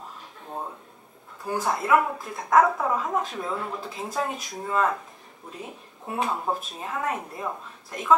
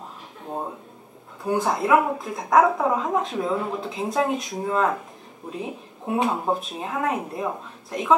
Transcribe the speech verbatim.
뭐 동사 이런 것들을 다 따로따로 하나씩 외우는 것도 굉장히 중요한 우리 공부 방법 중에 하나인데요. 자, 이건